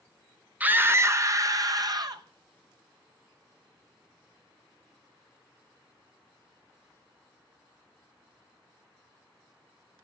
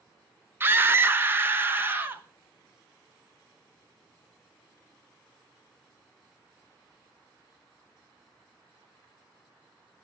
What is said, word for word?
(no speech)